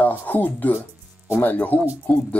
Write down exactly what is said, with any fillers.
Hood, o meglio Hood